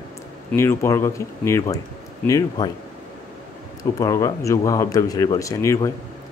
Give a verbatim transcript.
নিৰ উপসৰ্গ কি নিৰ্ভয় নিৰ্ভয় উপসৰ্গ যোগ হোৱা শব্দ বিচাৰি পৰিছে নিৰ্ভয়